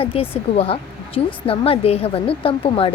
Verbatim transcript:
ಮಧ್ಯೆ ಸಿಗುವ ಜ್ಯೂಸ್ ನಮ್ಮ ದೇಹವನ್ನು ತಂಪು ಮಾಡುತ್ತದೆ.